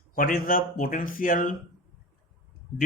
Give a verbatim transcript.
What is the potential